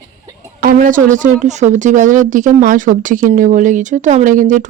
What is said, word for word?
আমরা চলেছি একটু সবজি বাজারের দিকে, মা সবজি কিনবে বলে কিছু, তো আমরা এখান থেকে